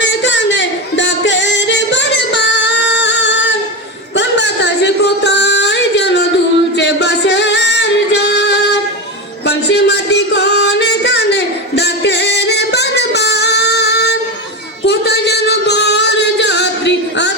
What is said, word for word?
এখানে ডাকে রে বারবার, কোন বাতাসে কোথায় যেন দুলছে বাঁশের ঝাড়, কোন সীমাটি কোন এখানে ডাকে রে বারবার, কোথায় যেন বর যাত্রী